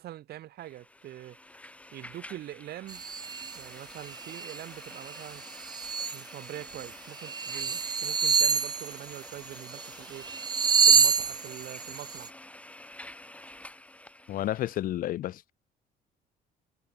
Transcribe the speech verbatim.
مثلا تعمل حاجة ت- يدوك الأقلام. يعني مثلا في أقلام بتبقى مثلا مش مبرية كويس، ممكن ت- ممكن تعمل برضه شغل مانيوال كويس بالنسبة لك في الإيه، في المطعم، في ال- في المصنع. هو نافس ال... بس